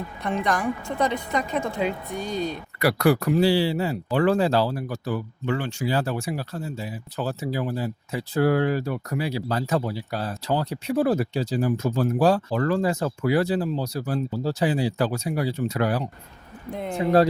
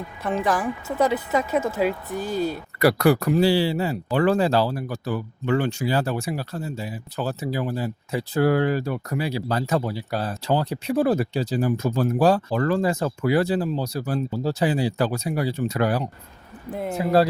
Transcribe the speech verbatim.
당장 투자를 시작해도 될지. 그러니까 그 금리는 언론에 나오는 것도 물론 중요하다고 생각하는데, 저 같은 경우는 대출도 금액이 많다 보니까 정확히 피부로 느껴지는 부분과 언론에서 보여지는 모습은 온도 차이는 있다고 생각이 좀 들어요. 네. 생각이